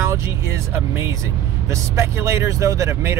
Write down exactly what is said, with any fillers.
technology is amazing. The speculators, though, that have made